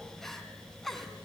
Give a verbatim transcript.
(no speech)